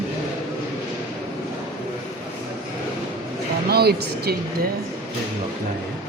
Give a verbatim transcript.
So now it's changed there.